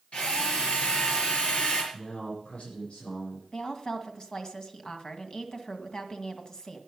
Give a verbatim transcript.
No, president song. They all fell for the slices he offered and ate the fruit without being able to see it.